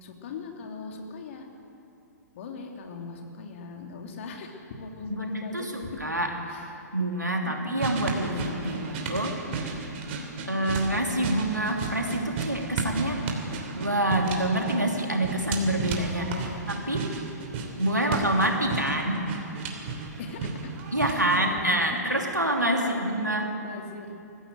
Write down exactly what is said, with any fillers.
Suka nggak? Kalau suka ya boleh, kalau nggak suka ya nggak usah. Bunda tuh suka bunga, tapi yang buat itu uh, ngasih bunga fresh itu kayak kesannya wah gitu, ngerti gak sih? Ada kesan berbedanya, tapi bunganya bakal mati kan? Iya kan? Nah terus kalau ngasih bunga